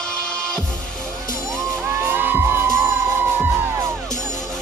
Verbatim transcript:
(no speech)